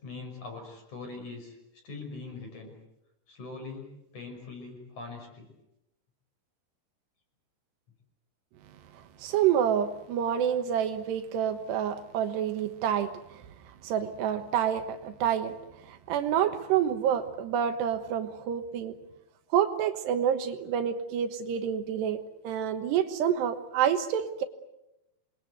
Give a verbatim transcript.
means our story is still being written, slowly, painfully, honestly. Some uh, mornings I wake up uh, already tired, sorry, uh, tired, tired, and not from work, but uh, from hoping. Hope takes energy when it keeps getting delayed, and yet somehow I still